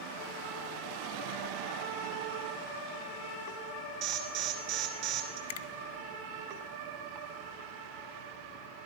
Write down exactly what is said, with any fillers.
(no speech)